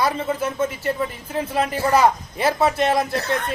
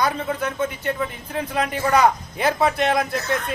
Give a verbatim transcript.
కార్మికుడు చనిపోతే ఇచ్చేటువంటి ఇన్సూరెన్స్ లాంటివి కూడా ఏర్పాటు చేయాలని చెప్పేసి